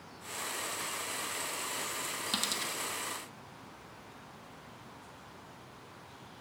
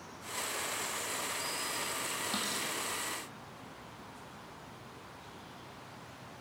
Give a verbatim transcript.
(no speech)